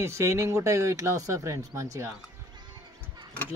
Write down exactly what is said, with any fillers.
Shining కూడా ఇట్లా వస్తుంది ఫ్రెండ్స్ మంచిగా.